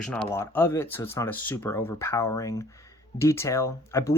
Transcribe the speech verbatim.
There's not a lot of it, so it's not a super overpowering detail. I believe